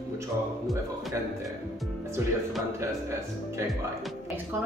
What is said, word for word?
mucho nuevo gente. Estudios antes es que guay.